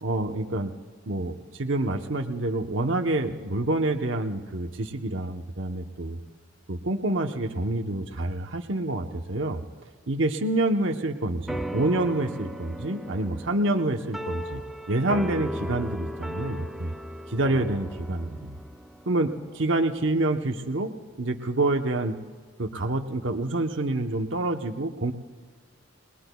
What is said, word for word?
어 그러니까 뭐 지금 말씀하신 대로 워낙에 물건에 대한 그 지식이랑 그다음에 또 그 꼼꼼하시게 정리도 잘 하시는 것 같아서요. 이게 십 년 후에 쓸 건지 오 년 후에 쓸 건지 아니면 뭐 삼 년 후에 쓸 건지 예상되는 기간들이 있잖아요. 이렇게 기다려야 되는 기간들이. 그러면 기간이 길면 길수록 인제 그거에 대한 그 값어 그러니까 우선순위는 좀 떨어지고 공